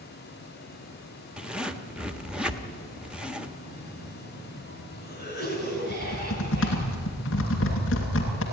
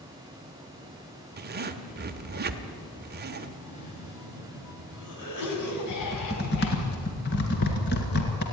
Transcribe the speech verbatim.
(no speech)